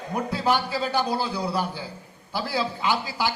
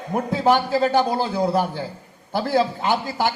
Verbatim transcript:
मुट्ठी बांध के बेटा बोलो जोरदार जय, तभी अब आपकी ताकत